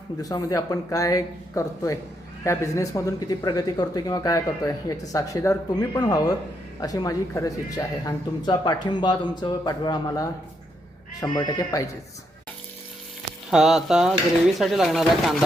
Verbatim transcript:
दिवसामध्ये आपण काय करतोय, ह्या बिझनेसमधून किती प्रगती करतोय किंवा काय करतोय याचे साक्षीदार तुम्ही पण व्हावं अशी माझी खरंच इच्छा आहे. आणि तुमचा पाठिंबा, तुमचं पाठबळ आम्हाला शंभर टक्के पाहिजेच. हा आता ग्रेव्हीसाठी लागणारा कांदा